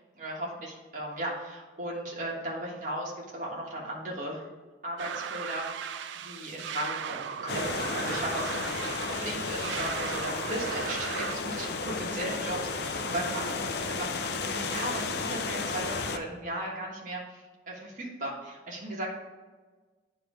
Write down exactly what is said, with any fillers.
Äh, hoffentlich, ähm, ja. Und, ähm, darüber hinaus gibt's aber auch noch dann andere Arbeitsfelder, die in Frage kommen könnten. Also, ich habe auf auf LinkedIn zum Beispiel so 'ne Liste erstellt mit potenziellen Jobs, weil man fragt sich dann immer: „Ja, was sind denn in zwei Wochen oder in 'nem Jahr gar nicht mehr, äh, verfügbar?“ Und ich habe mir gesagt